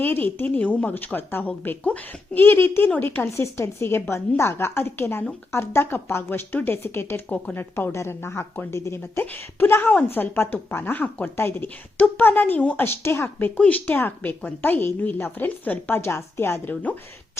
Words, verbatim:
ಈ ರೀತಿ ನೀವು ಮಗಚ್ಕೊಳ್ತಾ ಹೋಗಬೇಕು. ಈ ರೀತಿ ನೋಡಿ ಕನ್ಸಿಸ್ಟೆನ್ಸಿಗೆ ಬಂದಾಗ ಅದಕ್ಕೆ ನಾನು ಅರ್ಧ ಕಪ್ ಆಗುವಷ್ಟು ಡೆಸಿಕೇಟೆಡ್ ಕೋಕೋನಟ್ ಪೌಡರನ್ನು ಹಾಕ್ಕೊಂಡಿದ್ದೀನಿ. ಮತ್ತು ಪುನಃ ಒಂದು ಸ್ವಲ್ಪ ತುಪ್ಪನ ಹಾಕ್ಕೊಳ್ತಾ ಇದ್ದೀನಿ. ತುಪ್ಪನ ನೀವು ಅಷ್ಟೇ ಹಾಕಬೇಕು ಇಷ್ಟೇ ಹಾಕಬೇಕು ಅಂತ ಏನೂ ಇಲ್ಲ ಫ್ರೆಂಡ್ಸ್, ಸ್ವಲ್ಪ ಜಾಸ್ತಿ ಆದ್ರೂ